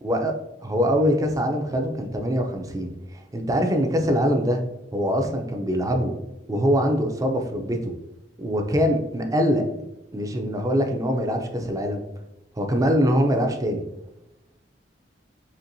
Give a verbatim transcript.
وهو اول كاس عالم خده كان تمانية وخمسين. انت عارف ان كاس العالم ده هو اصلا كان بيلعبه وهو عنده اصابه في ركبته، وكان مقلق، مش ان هقول لك ان هو ما يلعبش كاس العالم، هو كان مقلق ان هو ما يلعبش تاني.